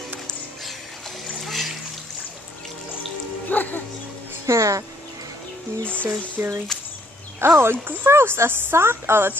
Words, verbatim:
He's so silly. Oh, gross! A sock? Oh, that's